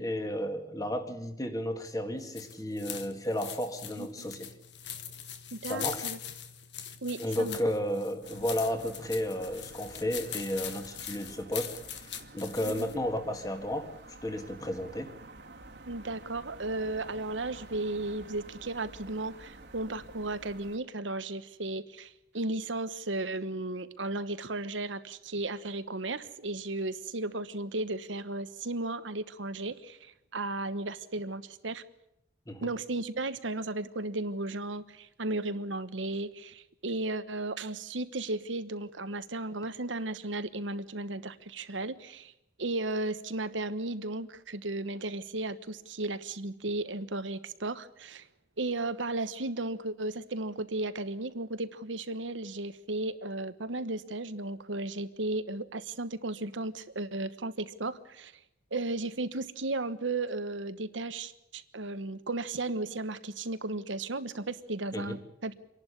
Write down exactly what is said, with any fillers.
Et euh, la rapidité de notre service, c'est ce qui euh, fait la force de notre société. Ça marche ? Oui. Donc euh, voilà à peu près euh, ce qu'on fait et euh, l'intitulé de ce poste. Donc euh, maintenant, on va passer à toi. Je te laisse te présenter. D'accord. Euh, alors là, je vais vous expliquer rapidement mon parcours académique. Alors, j'ai fait une licence euh, en langue étrangère appliquée affaires et commerce et j'ai eu aussi l'opportunité de faire euh, six mois à l'étranger à l'université de Manchester. Mmh. Donc, c'était une super expérience en fait de connaître des nouveaux gens, améliorer mon anglais. Et euh, ensuite, j'ai fait donc un master en commerce international et management interculturel. Et euh, ce qui m'a permis donc de m'intéresser à tout ce qui est l'activité import et export. Et euh, par la suite, donc euh, ça c'était mon côté académique. Mon côté professionnel, j'ai fait euh, pas mal de stages. Donc euh, j'ai été euh, assistante et consultante euh, France Export. Euh, j'ai fait tout ce qui est un peu euh, des tâches euh, commerciales, mais aussi en marketing et communication, parce qu'en fait c'était dans mmh. un cabinet